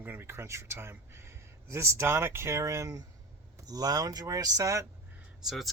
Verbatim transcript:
I'm going to be crunched for time. This Donna Karan loungewear set. So it's